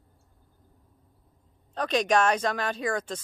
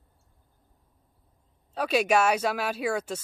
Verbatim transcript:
Okay guys, I'm out here at the